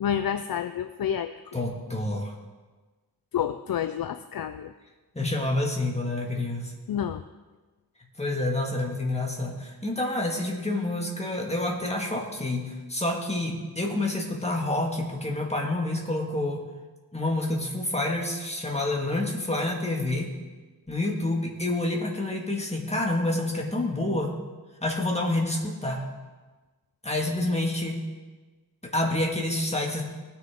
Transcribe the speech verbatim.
Meu aniversário, viu? Foi épico. Totó. Tô, tô é de lascado. Eu chamava assim quando era criança. Não. Pois é, nossa, era muito engraçado. Então, é, esse tipo de música eu até acho ok. Só que eu comecei a escutar rock porque meu pai uma vez colocou uma música dos Foo Fighters chamada Learn to Fly na T V, no YouTube. Eu olhei pra aquilo ali e pensei, caramba, essa música é tão boa. Acho que eu vou dar um jeito de escutar. Aí simplesmente abri aqueles sites